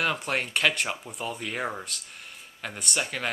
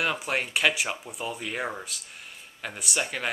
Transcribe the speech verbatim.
Then I'm playing catch up with all the errors, and the second I